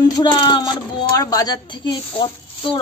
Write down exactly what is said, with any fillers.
বন্ধুরা আমার বর বাজার থেকে কত